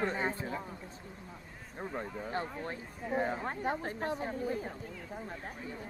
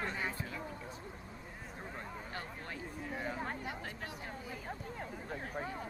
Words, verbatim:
Everybody does. Oh, boy. Yeah. That was probably